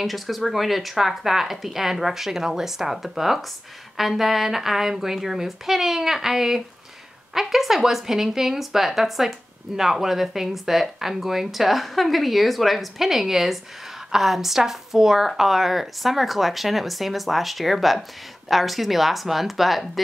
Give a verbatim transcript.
just because we're going to track that at the end. We're actually going to list out the books. And then I'm going to remove pinning. I, I guess I was pinning things, but that's like not one of the things that I'm going to, I'm going to use. What I was pinning is um, stuff for our summer collection. It was same as last year, but, or excuse me, last month, but this